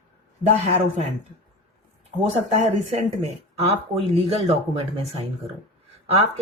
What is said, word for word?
the hierophant, हो सकता है रिसेंट में आप कोई लीगल डॉक्यूमेंट में साइन करो, आपके